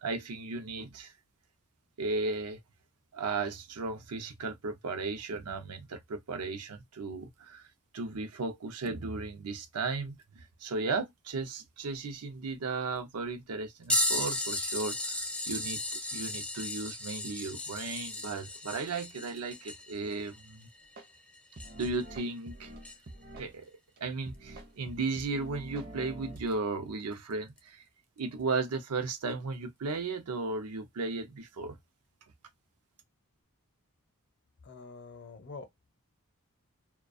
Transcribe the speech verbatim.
I think you need a, a strong physical preparation and mental preparation to to be focused during this time. So yeah, chess chess is indeed a very interesting sport for sure. You need you need to use mainly your brain, but but I like it. I like it. Um, do you think? eh, I mean, in this year when you play with your with your friend, it was the first time when you play it, or you play it before? Uh, well,